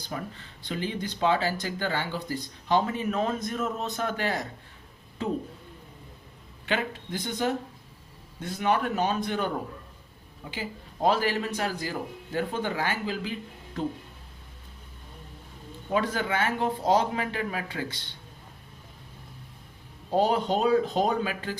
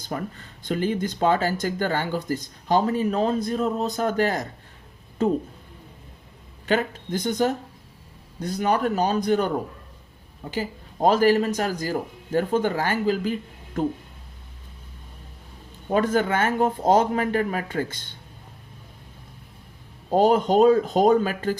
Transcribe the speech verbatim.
one. So leave this part and check the rank of this. How many non-zero rows are there? Two. Correct? This is a this is not a non-zero row. Okay, all the elements are zero, therefore the rank will be two. What is the rank of augmented matrix? All whole whole matrix